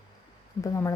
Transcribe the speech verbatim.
ഇപ്പോൾ നമ്മുടെ